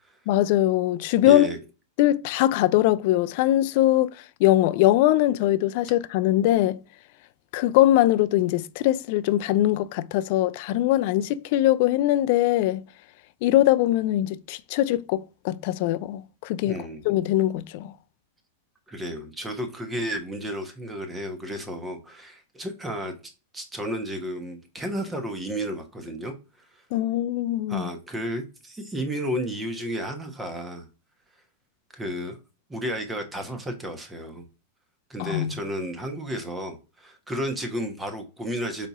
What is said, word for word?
맞아요. 예. 주변들 다 가더라고요. 산수, 영어. 영어는 저희도 사실 가는데 그것만으로도 인제 스트레스를 좀 받는 것 같아서 다른 건 안 시키려고 했는데 이러다 보면은 인제 뒤처질 것 같아서요. 그게 음. 걱정이 되는 거죠. 그래요. 저도 그게 문제라고 생각을 해요. 그래서 저 아 저 저는 지금 캐나다로 이민을 왔거든요. 음. 아 그 이민 온 이유 중에 하나가 그 우리 아이가 다섯 살 때 왔어요. 근데 아. 저는 한국에서 그런 지금 바로 고민하시